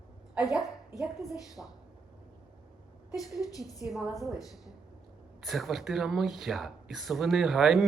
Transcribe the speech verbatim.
А як, як ти зайшла? Ти ж ключі всі мала залишити. Це квартира моя, і Совиний гай